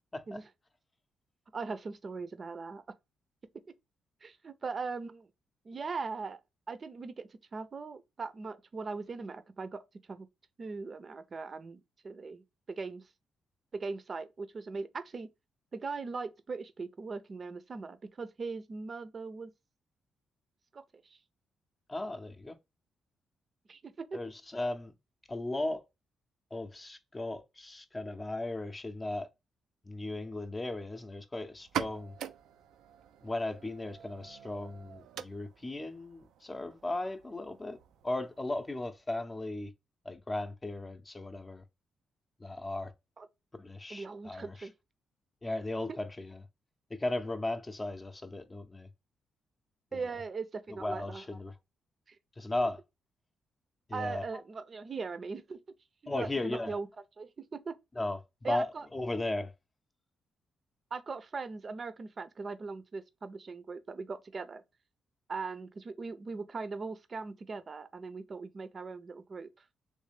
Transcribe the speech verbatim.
I have some stories about that. But um yeah, I didn't really get to travel that much while I was in America, but I got to travel to America and to the the games the game site, which was amazing. Actually, the guy liked British people working there in the summer because his mother was Scottish. Ah, there you go. There's um, a lot of Scots, kind of Irish in that New England area, isn't there? It's quite a strong, when I've been there, it's kind of a strong European sort of vibe a little bit. Or a lot of people have family, like grandparents or whatever, that are In the British, old Irish. country. Yeah, the old country, yeah. They kind of romanticize us a bit, don't they? Yeah, The it's definitely the not like Welsh and that. the it's not. Uh, Yeah. uh, well, you know, here, I mean, Oh, not here, not the yeah. old country. No, Yeah, I've but got over there. I've got friends, American friends, because I belong to this publishing group that we got together, and because we, we we were kind of all scammed together, and then we thought we'd make our own little group.